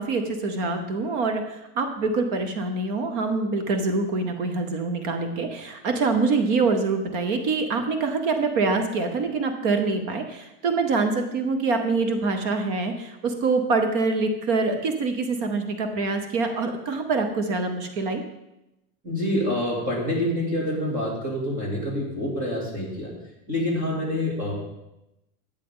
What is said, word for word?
काफ़ी अच्छे सुझाव दूँ और आप बिल्कुल परेशान नहीं हो, हम मिलकर ज़रूर कोई ना कोई हल ज़रूर निकालेंगे। अच्छा, मुझे ये और ज़रूर बताइए कि आपने कहा कि आपने प्रयास किया था लेकिन आप कर नहीं पाए, तो मैं जान सकती हूँ कि आपने ये जो भाषा है, उसको पढ़कर, लिखकर किस तरीके से समझने का प्रयास किया और कहाँ पर आपको ज़्यादा मुश्किल आई? जी अ, पढ़ने-लिखने की अगर मैं बात करूँ तो मैंने कभी वो प्रयास नहीं किया। लेकिन हाँ, मैंने अ